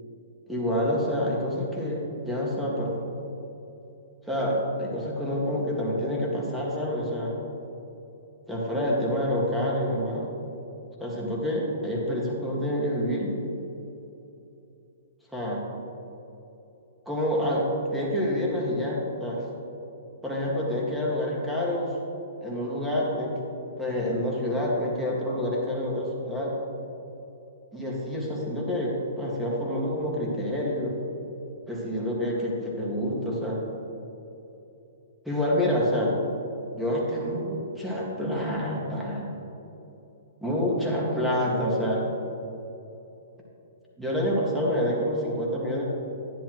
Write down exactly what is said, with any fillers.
Igual, o sea, hay cosas que ya, o sea, por, o sea, hay cosas que uno como que también tiene que pasar, ¿sabes? O sea, ya fuera del tema de lo caro y demás. O sea, siento que hay experiencias que uno tiene que vivir, o sea, como, ah, tiene que vivirlas y ya, ¿sabes? Por ejemplo, tienes que ir a lugares caros en un lugar, tienes que, pues en una ciudad, tienes que ir a otros lugares caros en otra ciudad. Y así, o sea, siento que pues así vas formando como criterios, decidiendo qué, qué, qué te gusta, o sea. Igual, mira, o sea, yo gasté mucha plata, mucha plata, o sea, yo el año pasado me gané como cincuenta millones